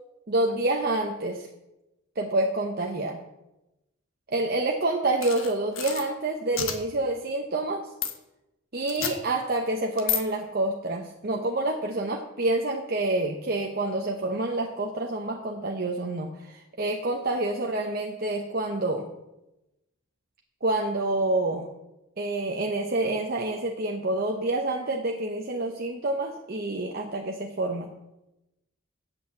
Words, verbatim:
dos días antes te puedes contagiar. Él, él es contagioso dos días antes del inicio de síntomas y hasta que se forman las costras. No como las personas piensan que, que cuando se forman las costras son más contagiosos, no. Es contagioso realmente es cuando, cuando eh, en, ese, en, esa, en ese tiempo, dos días antes de que inicien los síntomas y hasta que se forman.